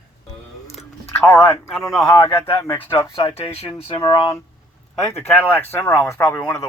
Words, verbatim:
All right, I don't know how I got that mixed up. Citation, Cimarron. I think the Cadillac Cimarron was probably one of the